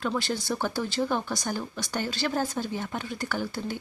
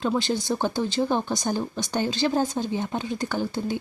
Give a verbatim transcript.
Promotions, కొత్త ఉద్యోగ అవకాశాలు వస్తాయి. వృషభ రాశి వారి వ్యాపార వృద్ధి కలుగుతుంది.